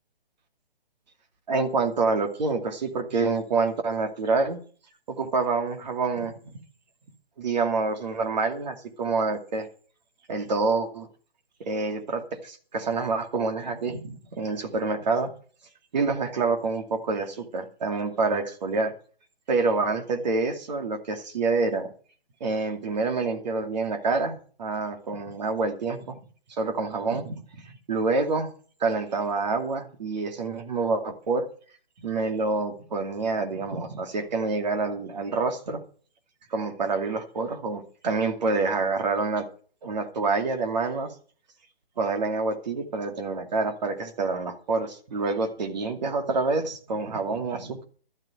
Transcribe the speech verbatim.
En cuanto a lo químico, sí, porque en cuanto a natural, ocupaba un jabón, digamos, normal, así como el, que, el Dove, el Protex, que son las más comunes aquí en el supermercado, y los mezclaba con un poco de azúcar, también para exfoliar. Pero antes de eso, lo que hacía era, eh, primero me limpiaba bien la cara, ah, con agua al tiempo, solo con jabón. Luego calentaba agua y ese mismo vapor me lo ponía, digamos, hacía que me llegara al, al rostro, como para abrir los poros. O también puedes agarrar una, una toalla de manos, ponerla en agua tibia y ponerla en la cara para que se te abran los poros. Luego te limpias otra vez con jabón y azúcar